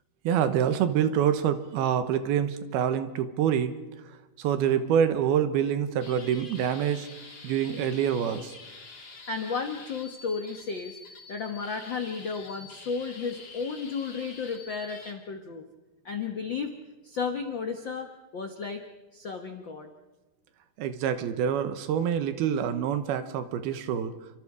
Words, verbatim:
Yeah, they also built roads for uh, pilgrims traveling to Puri, so they repaired old buildings that were dim- damaged during earlier wars. And one true story says that a Maratha leader once sold his own jewelry to repair a temple roof, and he believed serving Odisha was like serving God. Exactly, there were so many little uh, known facts of British rule.